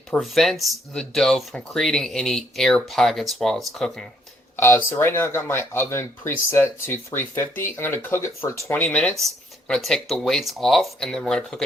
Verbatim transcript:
prevents the dough from creating any air pockets while it's cooking. Uh, so right now I've got my oven preset to three fifty. I'm going to cook it for twenty minutes. I'm going to take the weights off, and then we're going to cook it